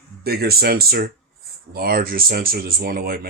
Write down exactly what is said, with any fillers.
bigger sensor, larger sensor. There's one away